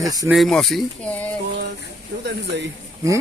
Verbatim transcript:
His name was he? Yeah. Chú tên gì?